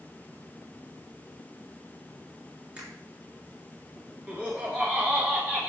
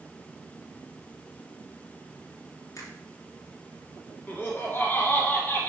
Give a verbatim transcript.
(no speech)